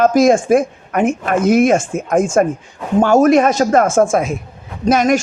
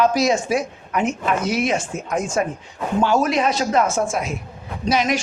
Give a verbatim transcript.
आपी असते आणि आई असते, आईचा नाही. माऊली हा शब्द असाच आहे. ज्ञानेश्वर